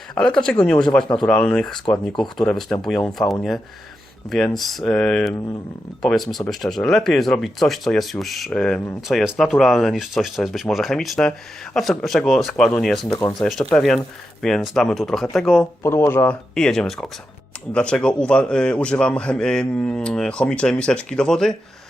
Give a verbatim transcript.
Ale dlaczego nie używać naturalnych składników, które występują w faunie? Więc yy, powiedzmy sobie szczerze, lepiej zrobić coś, co jest już yy, co jest naturalne, niż coś, co jest być może chemiczne, a co, czego składu nie jestem do końca jeszcze pewien, więc damy tu trochę tego podłoża i jedziemy z koksem. Dlaczego yy, używam yy, chomiczej miseczki do wody?